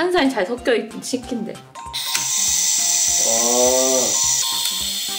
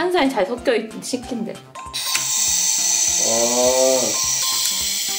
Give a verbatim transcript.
탄산이 잘 섞여 있는 치킨들. 아.